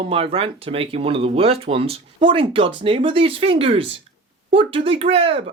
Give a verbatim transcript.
on my rant to make him one of the worst ones. What in God's name are these fingers? What do they grab?